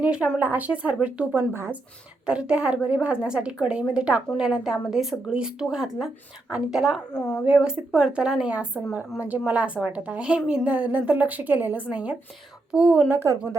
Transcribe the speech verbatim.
फिनिशला म्हटलं असेच हरभरे तू पण भाज. तर ते हरभरे भाजण्यासाठी कढईमध्ये टाकून याला त्यामध्ये सगळी इस्तू घातला आणि त्याला व्यवस्थित परतला नाही असं म म्हणजे मला असं वाटत आहे. मी न नंतर लक्ष केलेलंच नाही आहे. पूर्ण करपून